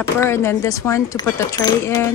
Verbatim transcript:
and then this one to put the tray in.